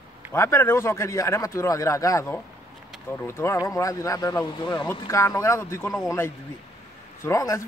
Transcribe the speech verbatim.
Wa mbere ni gucokeria aria matwiragira ngatho tondu turona no murathi na mbere na guthurira mutikano gira tutikunogo na ithuĩ so long as